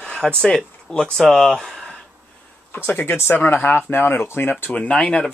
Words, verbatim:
I'd say it looks uh looks like a good seven and a half now, and it'll clean up to a nine out of